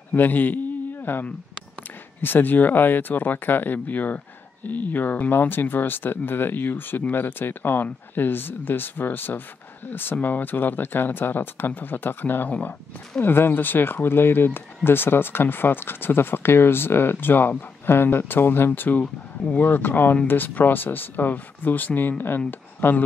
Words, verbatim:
And then he um, he said, your ayatul raka'ib, your your mounting verse that that you should meditate on is this verse of السماوات والأرض كانتا رتقا ففتقناهما. Then the Shaykh related this ratqan fatq to the faqir's uh, job and told him to work on this process of loosening and unloosening